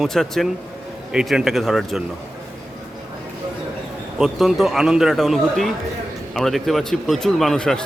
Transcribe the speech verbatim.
পৌঁছাচ্ছেন এই ট্রেনটাকে ধরার জন্য। অত্যন্ত আনন্দের একটা অনুভূতি। আমরা দেখতে পাচ্ছি প্রচুর মানুষ আসছে।